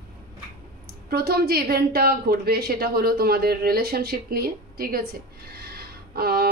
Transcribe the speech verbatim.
প্রথম যে ইভেন্টটা ঘটবে সেটা হলো তোমাদের রিলেশনশিপ নিয়ে, ঠিক আছে।